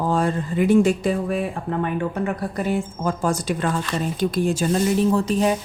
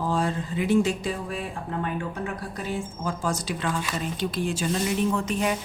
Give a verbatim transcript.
और रीडिंग देखते हुए अपना माइंड ओपन रखा करें और पॉजिटिव रहा करें, क्योंकि ये जनरल रीडिंग होती है।